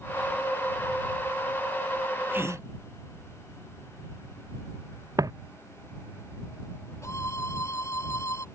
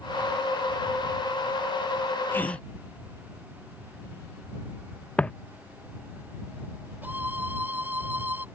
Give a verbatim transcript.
(no speech)